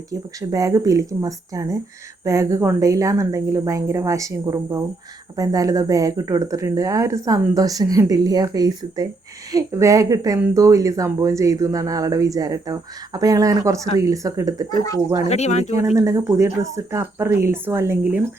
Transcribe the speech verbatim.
പക്ഷേ ബാഗ് പീലിക്ക് മസ്റ്റാണ്. ബാഗ് കൊണ്ടുപോയില്ല എന്നുണ്ടെങ്കിൽ ഭയങ്കര വാശിയും കുറുമ്പാവും. അപ്പോൾ എന്തായാലും ഇതാ ബാഗ് ഇട്ട് കൊടുത്തിട്ടുണ്ട്. ആ ഒരു സന്തോഷം കണ്ടില്ലേ ആ ഫേസത്തെ. ബാഗ് ഇട്ട് എന്തോ വലിയ സംഭവം ചെയ്തു എന്നാണ് ആളുടെ വിചാരം കേട്ടോ. അപ്പോൾ ഞങ്ങൾ അങ്ങനെ കുറച്ച് റീൽസൊക്കെ എടുത്തിട്ട് പോവുകയാണ്. എനിക്കാണെന്നുണ്ടെങ്കിൽ പുതിയ ഡ്രസ്സ് ഇട്ട് അപ്പം റീൽസോ അല്ലെങ്കിൽ